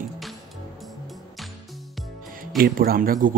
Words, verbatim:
এরপর আমরা গুগল